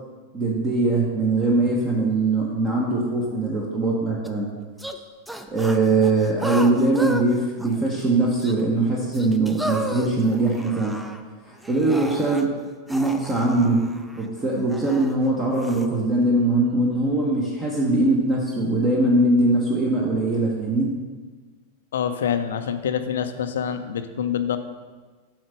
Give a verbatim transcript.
جدية من غير ما يفهم إنه إن عنده خوف من الارتباط مثلا، أو دايما بيفشل نفسه لأنه حاسس إنه ميستاهلش النجاح مثلا، فده بسبب نقص عنده وبسبب إن هو اتعرض للفقدان دايما، وإن هو مش حاسس بقيمة نفسه ودايما مدي لنفسه قيمة قليلة. فاهمني؟ اه فعلا، عشان كده في ناس مثلا بتكون بتدور